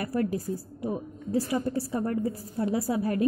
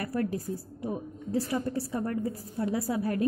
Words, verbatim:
typhoid disease. So this topic is covered with further subheading